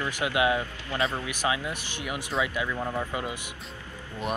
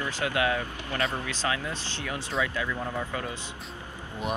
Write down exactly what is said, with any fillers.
Said that whenever we sign this, she owns the right to every one of our photos. What?